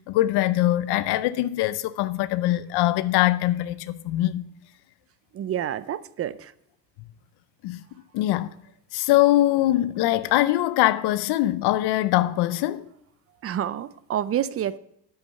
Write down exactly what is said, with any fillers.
good weather, and everything feels so comfortable uh, with that temperature for me. Yeah, that's good. Yeah. So, like, are you a cat person or a dog person? Oh, obviously a